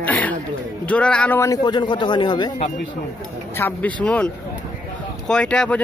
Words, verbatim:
জোড়ার আনুমানিক ওজন কতখানি হবে? ছাব্বিশ মন। ছাব্বিশ মন। কয় টাকা পর্যন্ত